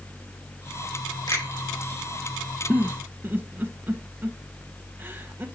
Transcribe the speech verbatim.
(no speech)